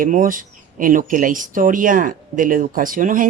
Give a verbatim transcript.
Vemos en lo que la historia de la educación nos enseña.